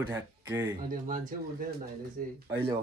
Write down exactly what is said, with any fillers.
उठाकै अनि मान्छे उठ्दैन अहिले चाहिँ अहिले